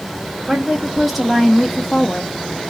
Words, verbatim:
Where do they propose to lie in wait for Falworth?